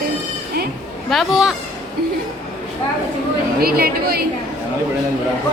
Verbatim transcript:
ബാബു വീട്ടിലോട്ട് പോയി